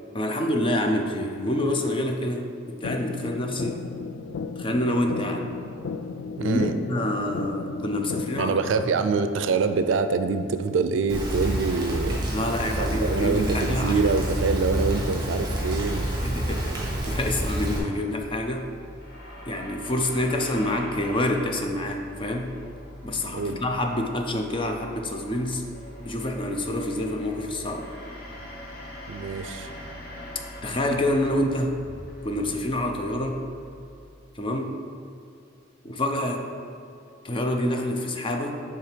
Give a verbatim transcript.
انا الحمد لله يا عم بخير. المهم بس انا جايلك كده، كنت قاعد متخيل نفسي، تخيل ان انا وانت يعني ان امم احنا كنا انا مسافرين. بخاف يا عم من التخيلات بتاعتك دي، تفضل ايه تقول لي لا لا عيب عليك، لو انا اجيب وانت لك في حاجه جزيره، عادي. وتخيل لو انا وانت مش عارف ايه. لا اسمع مني، كنت بجيب لك حاجه يعني فرصه ان هي تحصل معاك، هي وارد تحصل معاك فاهم، بس حطيت لها حبه اكشن كده على حبه سسبنس، نشوف احنا هنتصرف ازاي في الموقف الصعب. ماشي. تخيل كده ان انا وانت كنا مسافرين على طياره، تمام، وفجاه الطياره دي دخلت في سحابه